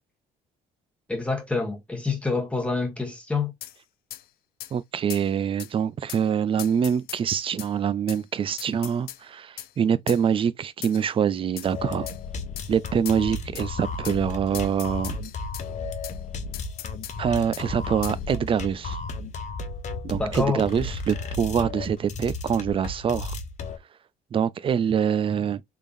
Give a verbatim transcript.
Exactement. Et si je te repose la même question, Ok, donc euh, la même question, la même question. Une épée magique qui me choisit, d'accord. L'épée magique, elle s'appellera, euh, elle s'appellera Edgarus. Donc d'accord? Edgarus, le pouvoir de cette épée, quand je la sors, donc elle, euh,